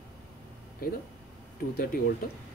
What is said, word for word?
either two thirty volt